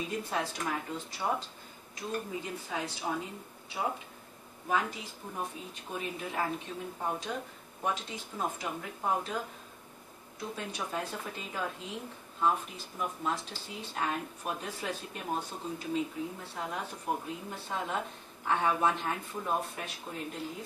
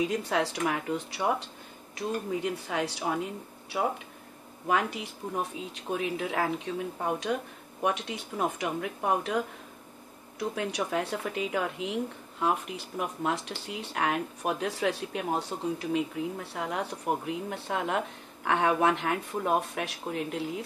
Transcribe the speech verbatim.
medium-sized tomatoes chopped, two medium-sized onion chopped, one teaspoon of each coriander and cumin powder, quarter teaspoon of turmeric powder, two pinch of asafoetida or hing, half teaspoon of mustard seeds. And for this recipe I'm also going to make green masala. So for green masala I have one handful of fresh coriander leaves,